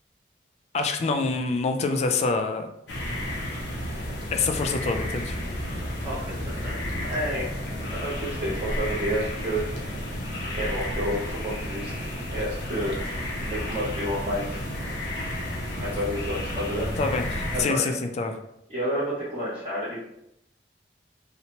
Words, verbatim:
Acho que não, não temos essa, essa força toda, entendes? Oh, é, eu gostei de contar e acho que é bom pelo outro ponto de vista. E acho que meio que uma vila mais, mais horizonte, estás a ver? Tá bem. Sim, sim, Agora, sim, tá bem. e agora vou ter que lanchar e